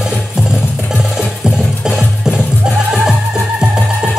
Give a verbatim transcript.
(no speech)